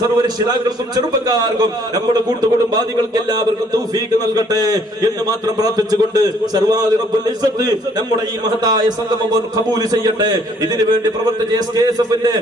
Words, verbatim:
സർവ്വരക്ഷിതാക്കൾക്കും ചെറുപ്പക്കാർക്കും നമ്മുടെ കൂട്ടുകുടുംബാദികൾക്ക് എല്ലാവർക്കും തൗഫീഖ് നൽകട്ടെ എന്ന് മാത്രം പ്രാർത്ഥിച്ചുകൊണ്ട് സർവ്വാധി റബ്ബുൽ ഇസ്സത്ത് നമ്മുടെ ഈ മഹത്തായ സംഗമം കബൂൽ ചെയ്യട്ടെ. ഇതിനു വേണ്ടി പ്രവർത്തിച്ച എസ് കെ എസ് എഫിന്റെ